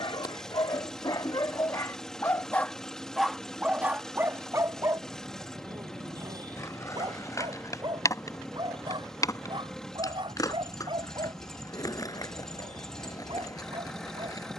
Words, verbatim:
(no speech)